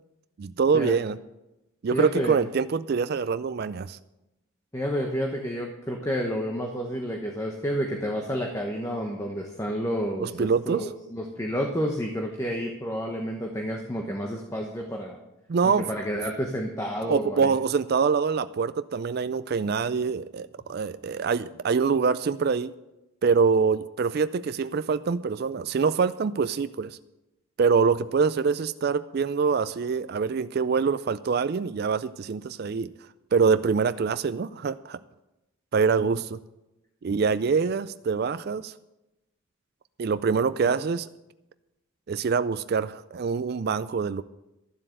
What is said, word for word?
Y todo Fíjate, bien. Yo creo que con el fíjate, tiempo te irías agarrando mañas. fíjate, fíjate que yo creo que lo veo más fácil de que, ¿sabes qué? De que te vas a la cabina don- donde están Los los, pilotos. estos, los pilotos y creo que ahí probablemente tengas como que más espacio para, como que No, para quedarte o, sentado o o- o ahí. sentado al lado de la puerta, también ahí nunca hay nadie. eh, eh, eh, hay, hay un lugar siempre ahí. Pero, pero fíjate que siempre faltan personas. Si no faltan, pues sí, pues. Pero lo que puedes hacer es estar viendo así, a ver en qué vuelo le faltó a alguien y ya vas y te sientas ahí, pero de primera clase, ¿no? Para ir a gusto. Y ya llegas, te bajas y lo primero que haces es ir a buscar un, un banco de lugar.